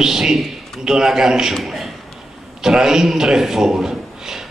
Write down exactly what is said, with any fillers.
sì, d'una canzone tra intro e fuori.